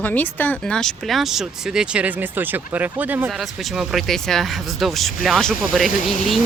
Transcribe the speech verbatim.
Міста наш пляж, от сюди через місточок переходимо. Зараз хочемо пройтися вздовж пляжу по береговій лінії.